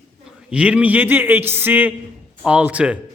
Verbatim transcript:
yirmi yedi eksi altı.